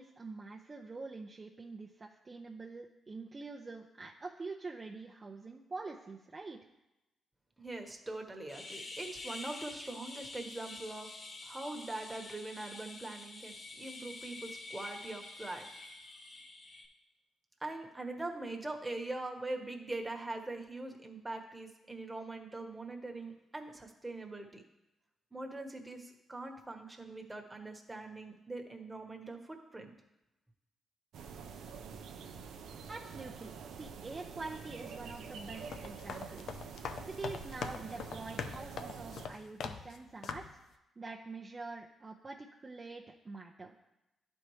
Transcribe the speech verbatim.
a massive role in shaping the sustainable, inclusive, and a future ready housing policies, right? Yes, totally agree. It's one of the strongest example of how data-driven urban planning can improve people's quality of life. And another major area where big data has a huge impact is environmental monitoring and sustainability. Modern cities can't function without understanding their environmental footprint. Absolutely. See, air quality is one of the best examples. Cities now deploy thousands of IoT sensors that measure uh, particulate matter.